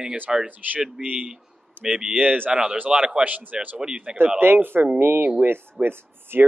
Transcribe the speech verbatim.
as hard as he should be? Maybe he is. I don't know. There's a lot of questions there. So what do you think the about all of it? The thing for me with, with Fury